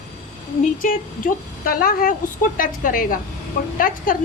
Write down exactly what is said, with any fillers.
नीचे जो तला है उसको टच करेगा और टच करने